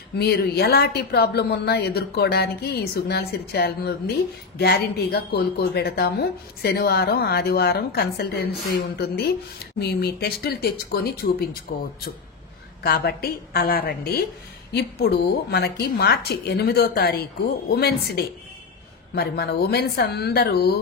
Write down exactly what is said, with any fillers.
మీరు ఎలాంటి ప్రాబ్లం ఉన్నా ఎదుర్కోవడానికి ఈ సుగుణాల సిరి ఛానల్ ఉంది. గ్యారంటీగా కోలుకోబెడతాము. శనివారం ఆదివారం కన్సల్టెన్సీ ఉంటుంది. మీ మీ టెస్టులు తెచ్చుకొని చూపించుకోవచ్చు. కాబట్టి అలా రండి. ఇప్పుడు మనకి మార్చి ఎనిమిదో తారీఖు ఉమెన్స్ డే. మరి మన ఉమెన్స్ అందరూ